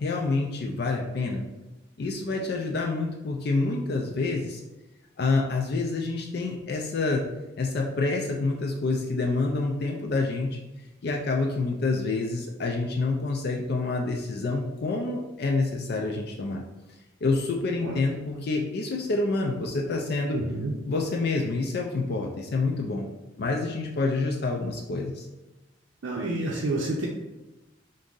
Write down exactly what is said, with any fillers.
Realmente vale a pena? Isso vai te ajudar muito, porque muitas vezes, hã, às vezes a gente tem essa essa pressa com muitas coisas que demandam tempo da gente, e acaba que muitas vezes a gente não consegue tomar a decisão como é necessário a gente tomar. Eu super entendo, porque isso é ser humano, você está sendo Uhum. você mesmo, isso é o que importa, isso é muito bom, mas a gente pode ajustar algumas coisas. Não, e assim, você tem